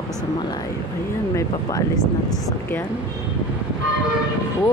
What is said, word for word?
Sa malayo. Ayan, may papaalis na sasakyan. Oh.